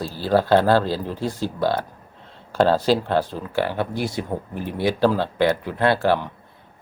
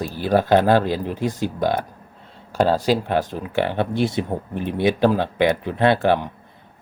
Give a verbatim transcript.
สีราคาหน้าเหรียญอยู่ที่สิบบาทขนาดเส้นผ่าศูนย์กลางครับยี่สิบหกมิลลิเมตรน้ำหนัก แปดจุดห้ากรัม